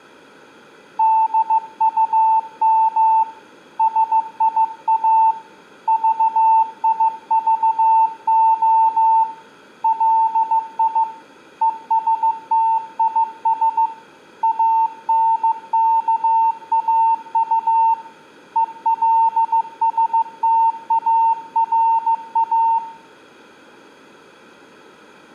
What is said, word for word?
(no speech)